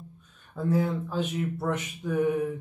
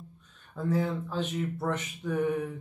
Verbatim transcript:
and then as you brush the